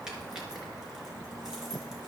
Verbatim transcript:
(no speech)